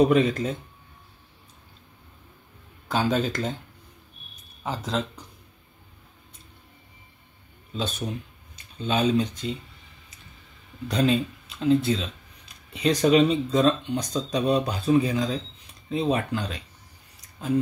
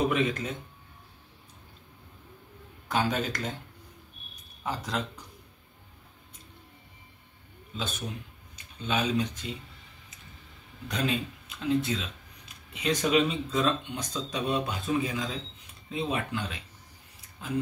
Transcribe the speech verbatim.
खोबरं घेतलं, कांदा घेतला, अद्रक, लसूण, लाल मिरची, धने आणि जिरं हे सगळं मी गरम मस्त तव्यावर भाजून घेणार आहे आणि वाटणार आहे.